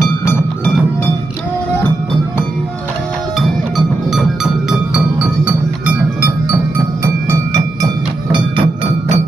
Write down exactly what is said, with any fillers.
(no speech)